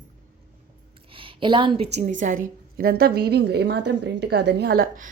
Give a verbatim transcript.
ఎలా అనిపించింది ఈ శారీ? ఇదంతా వీవింగ్, ఏమాత్రం ప్రింట్ కాదని అలా